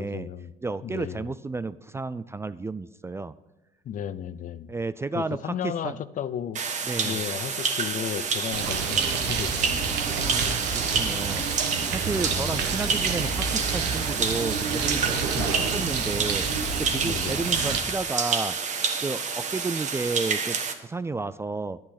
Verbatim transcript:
이제 어깨를 네. 잘못 쓰면 부상 당할 위험이 있어요. 네네네. 예, 제가 아는 파키스탄 하셨다고 네. 예, 하셨길래 저랑 사실 저랑 친하게 지내는 파키스탄 친구도 배드민턴 했었는데 그게 배드민턴 치다가 그 어깨 근육에 부상이 와서